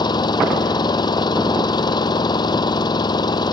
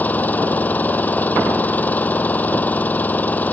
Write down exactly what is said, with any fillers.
(no speech)